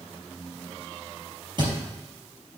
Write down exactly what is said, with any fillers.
(no speech)